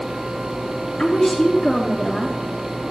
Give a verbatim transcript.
I wish you'd go, Marilla.